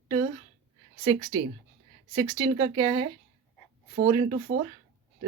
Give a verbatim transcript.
sixteen, sixteen का क्या है, फोर इंटू फोर, तो